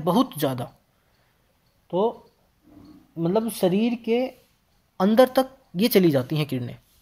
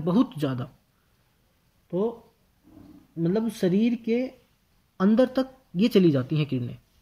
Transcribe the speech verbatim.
बहुत ज़्यादा। तो मतलब शरीर के अंदर तक ये चली जाती हैं किरणें।